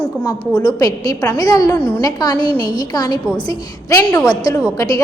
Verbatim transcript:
కుంకుమ పూలు పెట్టి ప్రమిదల్లో నూనె కానీ నెయ్యి కానీ పోసి రెండు ఒత్తులు ఒకటిగా